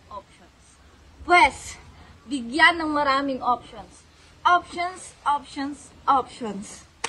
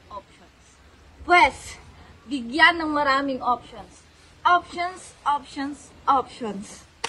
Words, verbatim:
options. Pwes, bigyan ng maraming options. Options, options, options.